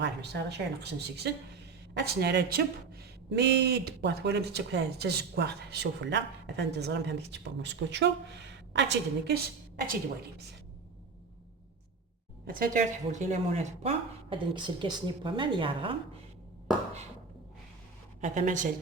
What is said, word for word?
алвисаалашаа нақсансиксит атснаалаатсуп мид патхолем тикваа тасгуарт суфла афан дизрам памиктиппа москочо атиднекис атидвалимс атсаатаат хавултиламуналпа адан кисилкасниппаман яарам атаман